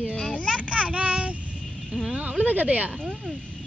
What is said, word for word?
நல்ல கதை. அவ்வளவுதான் கதையா?